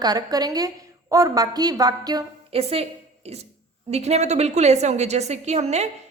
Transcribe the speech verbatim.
कारक करेंगे और बाकी वाक्य ऐसे दिखने में तो बिल्कुल ऐसे होंगे जैसे कि हमने